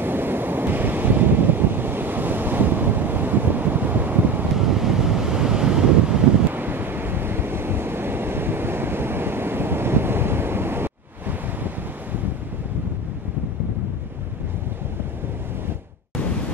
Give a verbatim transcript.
(no speech)